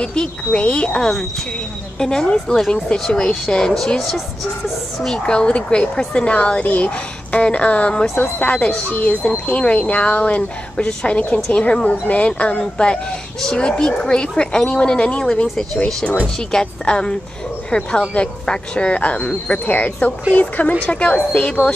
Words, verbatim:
It'd be great um, in any living situation. She's just, just a sweet girl with a great personality. And um, we're so sad that she is in pain right now, and we're just trying to contain her movement. Um, but she would be great for anyone in any living situation when she gets um, her pelvic fracture um, repaired. So please come and check out Sable.